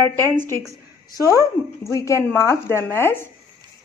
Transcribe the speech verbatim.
are ten sticks, so we can mark them as